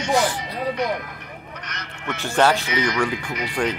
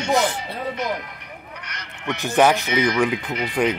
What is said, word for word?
Boy, another boy. Which is actually a really cool thing.